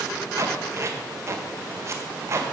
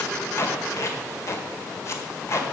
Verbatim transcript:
(no speech)